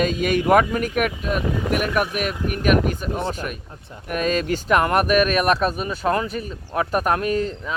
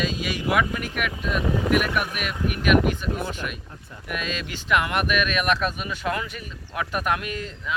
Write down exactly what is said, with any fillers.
এই রড মিনিকেট তেলেঙ্গা যে ইন্ডিয়ান বীজ অবশ্যই, আচ্ছা এই বীজটা আমাদের এলাকার জন্য সহনশীল, অর্থাৎ আমি